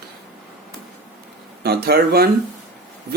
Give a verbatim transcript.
Now third one,